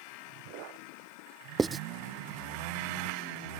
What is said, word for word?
(no speech)